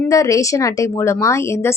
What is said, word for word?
இந்த ரேஷன் அட்டை மூலமா எந்த